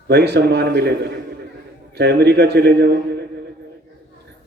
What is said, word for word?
वही सम्मान मिलेगा। चाहे अमेरिका चले जाओ,